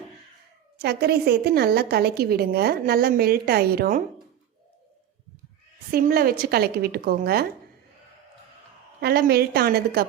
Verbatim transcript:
சர்க்கரை சேர்த்து நல்லா கலக்கி விடுங்க. நல்லா மெல்ட் ஆயிரும். சிம்மில் வச்சு கலக்கி விட்டுக்கோங்க. நல்லா மெல்ட் ஆனதுக்கப்புறம்